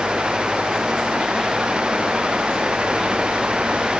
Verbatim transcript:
(no speech)